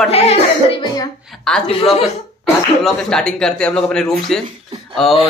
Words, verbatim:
भैया आज के ब्लॉग आज के ब्लॉग स्टार्टिंग करते हैं हम लोग अपने रूम से। और